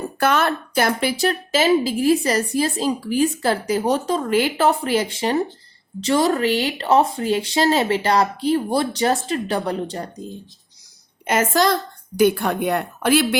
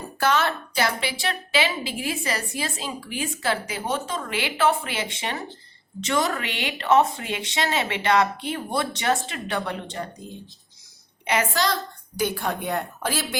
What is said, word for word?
का temperature ten degree Celsius increase करते हो तो रेट ऑफ रिएक्शन, जो रेट ऑफ रिएक्शन है बेटा आपकी, वो जस्ट डबल हो जाती है, ऐसा देखा गया है। और ये